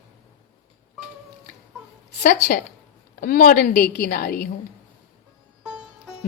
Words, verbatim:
सच है, modern day की नारी हूं।